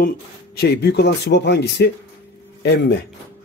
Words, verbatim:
Şey büyük olan subap hangisi? Emme.